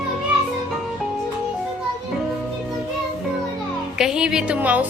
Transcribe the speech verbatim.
कहीं भी तुम माउस